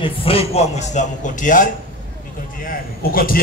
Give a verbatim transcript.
Ni free kuwa Muislamu. Uko tayari? Niko tayari. Uko tayari?